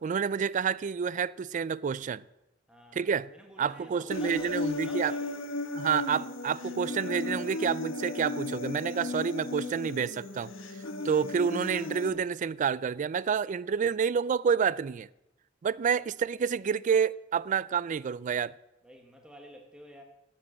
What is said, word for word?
उन्होंने मुझे कहा कि you have to send a question. हाँ, ठीक है, मैंने बोला ना आपको इसको क्वेश्चन पूरा भेजने होंगे कि आप, हाँ आप आपको क्वेश्चन भेजने होंगे कि आप मुझसे क्या पूछोगे। मैंने कहा सॉरी मैं क्वेश्चन नहीं भेज सकता हूँ। तो फिर उन्होंने इंटरव्यू देने से इनकार कर दिया। मैं कहा इंटरव्यू नहीं लूंगा कोई बात नहीं है, बट मैं इस तरीके से गिर के अपना काम नहीं करूंगा यार। भाई हिम्मत वाले लगते हो यार।